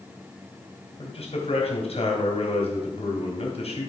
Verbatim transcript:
Just a fraction of time, I realized that the bird would nut the shoot